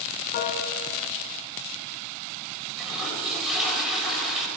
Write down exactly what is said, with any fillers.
(no speech)